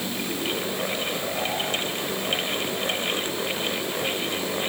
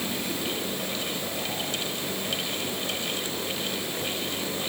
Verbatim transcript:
(no speech)